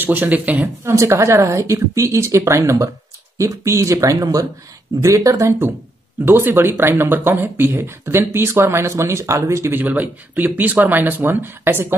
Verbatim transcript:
Question देखते हैं। हमसे कहा जा रहा है if p is a prime number, if p is a prime number greater than to, दो से बड़ी प्राइम नंबर कौन है? p है। तो then p square minus one is always divisible by, तो ये p स्क्वायर माइनस वन ऐसे